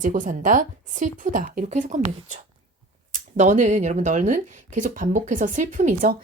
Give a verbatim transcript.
가지고 산다, 슬프다 이렇게 해석하면 되겠죠. 너는, 여러분 너는 계속 반복해서 슬픔이죠.